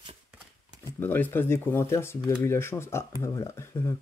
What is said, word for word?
Dites-moi dans l'espace des commentaires si vous avez eu la chance. Ah, bah voilà.